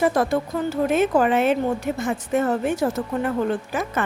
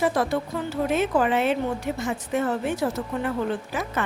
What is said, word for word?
ততক্ষণ ধরে কড়াইয়ের মধ্যে ভাজতে হবে যতক্ষণ না হলুদটা